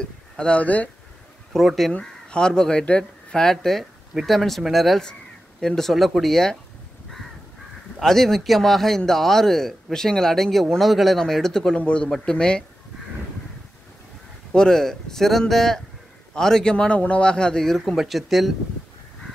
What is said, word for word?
அதாவது protein, carbohydrate, fat, vitamins, minerals என்று சொல்லக்கூடிய அதி முக்கியமாக இந்த ஆறு விஷயங்கள் அடங்கிய உணவுகளை நம்ம எடுத்துக்கொள்ளும் பொழுது மட்டுமே ஒரு சிறந்த ஆரோக்கியமான உணவாக அது இருக்கும் பட்சத்தில்